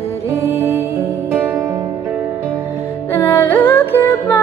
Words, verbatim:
Then I look at my